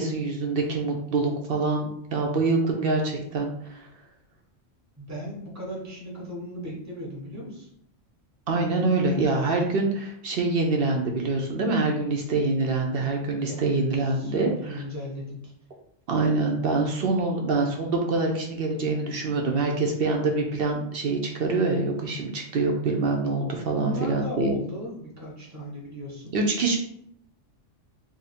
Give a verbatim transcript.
yüzündeki mutluluk falan. Ya bayıldım gerçekten. Ben bu kadar kişinin katılımını beklemiyordum, biliyor musun? Aynen öyle. Ya her gün şey yenilendi biliyorsun değil mi? Her gün liste yenilendi. Her gün liste Evet, evet, yenilendi. sürekli güncelledik. Aynen ben son ol- ben sonunda bu kadar kişinin geleceğini düşünmüyordum. Herkes bir anda bir plan şeyi çıkarıyor ya, yok işim çıktı, yok bilmem ne oldu falan Onlar filan da diye. oldu birkaç tane, biliyorsun. Üç kişi